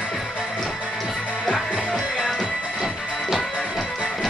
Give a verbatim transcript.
(no speech)